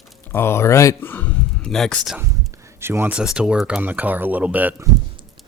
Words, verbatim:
All right, next, she wants us to work on the car a little bit.